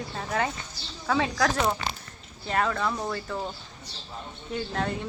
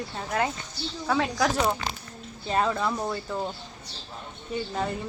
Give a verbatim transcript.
રીતના કરાય કમેન્ટ કરજો કે આવડો આંબો હોય તો કેવી રીતના આવે.